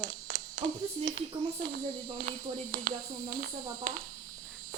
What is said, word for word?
En plus, les filles, comment ça vous allez dans les toilettes des garçons? Non, mais ça va pas.